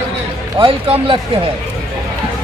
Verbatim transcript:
Oil कम लगते हैं।